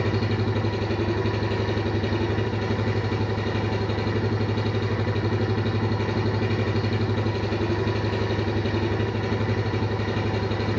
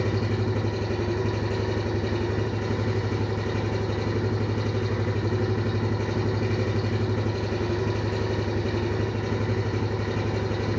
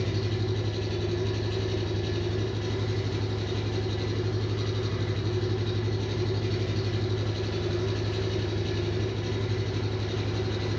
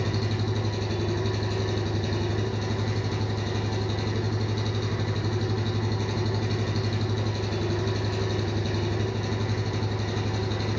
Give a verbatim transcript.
(no speech)